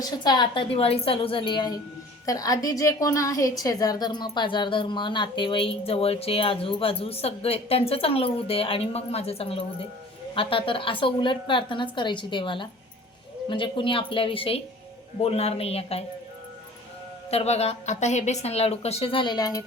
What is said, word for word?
वर्षाचा आता दिवाळी चालू झाली आहे, तर आधी जे कोण आहेत शेजार धर्म पाजार धर्म नातेवाईक जवळचे आजूबाजू सगळे त्यांचं चांगलं होऊ दे आणि मग माझं चांगलं होऊ दे. आता तर असं उलट प्रार्थनाच करायची देवाला, म्हणजे कुणी आपल्याविषयी बोलणार नाही आहे काय. तर बघा आता हे बेसन लाडू कसे झालेले आहेत